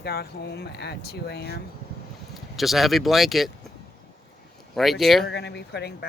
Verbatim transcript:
Got home at two A M Just a heavy blanket right there. We're going to be putting back.